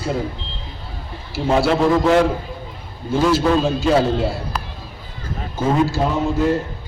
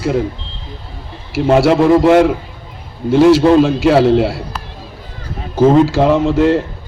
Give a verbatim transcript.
करेन की माझ्या बरोबर निलेश भाऊ लंके आलेले आहेत. कोविड काळामध्ये